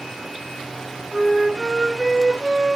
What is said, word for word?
(no speech)